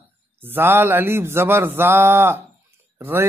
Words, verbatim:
जाल अलीफ जबर जा,